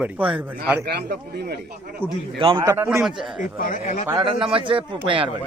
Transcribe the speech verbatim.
বাড়ি আর গ্রামটা পুড়িমারি গ্রামটা পুড়ি পাড়াটার নাম হচ্ছে পোয়ার বাড়ি।